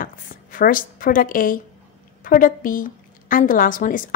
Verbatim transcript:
First, product A, product B, and the last one is